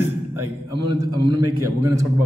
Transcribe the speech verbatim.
like I'm gonna I'm gonna make it. We're gonna talk about